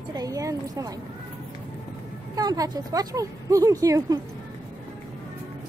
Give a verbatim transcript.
Today, yeah, there's no line. Come on, Patches, watch me. Thank you.